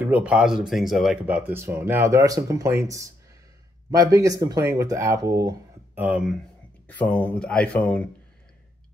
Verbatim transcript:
The real positive things I like about this phone. Now, there are some complaints. My biggest complaint with the Apple um, phone, with iPhone,